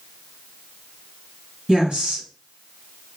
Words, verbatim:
Yes.